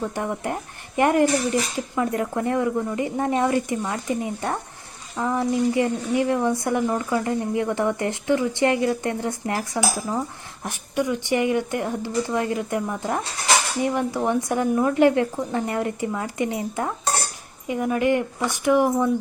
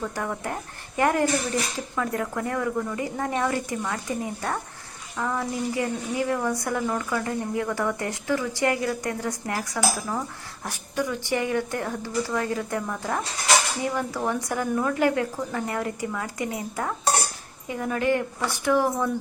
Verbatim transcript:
ಗೊತ್ತಾಗುತ್ತೆ. ಯಾರು ಎಲ್ಲ ವಿಡಿಯೋ ಸ್ಕಿಪ್ ಮಾಡ್ದಿರೋ ಕೊನೆವರೆಗೂ ನೋಡಿ ನಾನು ಯಾವ ರೀತಿ ಮಾಡ್ತೀನಿ ಅಂತ. ನಿಮಗೆ ನೀವೇ ಒಂದ್ಸಲ ನೋಡಿಕೊಂಡ್ರೆ ನಿಮಗೆ ಗೊತ್ತಾಗುತ್ತೆ ಎಷ್ಟು ರುಚಿಯಾಗಿರುತ್ತೆ ಅಂದರೆ ಸ್ನ್ಯಾಕ್ಸ್ ಅಂತೂ ಅಷ್ಟು ರುಚಿಯಾಗಿರುತ್ತೆ, ಅದ್ಭುತವಾಗಿರುತ್ತೆ ಮಾತ್ರ. ನೀವಂತೂ ಒಂದು ಸಲ ನೋಡಲೇಬೇಕು ನಾನು ಯಾವ ರೀತಿ ಮಾಡ್ತೀನಿ ಅಂತ. ಈಗ ನೋಡಿ, ಫಸ್ಟು ಒಂದು